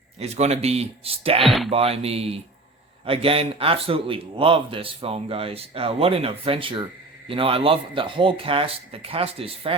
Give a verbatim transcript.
is going to be Stand By Me. Again, absolutely love this film, guys. Uh, what an adventure. You know, I love the whole cast. The cast is fantastic.